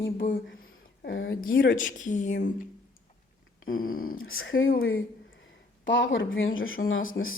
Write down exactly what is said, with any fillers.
ніби дірочки, схили, пагорб, він же ж у нас